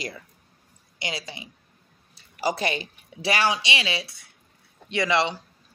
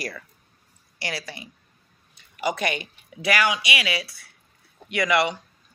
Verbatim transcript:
here. Anything. Okay. Down in it, you know,